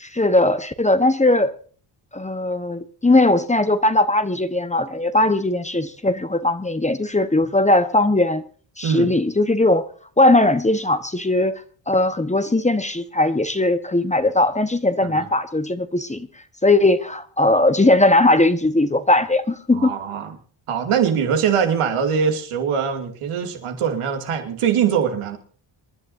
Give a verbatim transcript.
是的，是的，但是，呃，因为我现在就搬到巴黎这边了，感觉巴黎这边是确实会方便一点。就是比如说在方圆十嗯里，就是这种外卖软件上，其实呃很多新鲜的食材也是可以买得到，但之前在南嗯。法就真的不行，所以呃之前在南法就一直自己做饭这样。哦，好，那你比如说现在你买到这些食物啊，你平时喜欢做什么样的菜？你最近做过什么样的？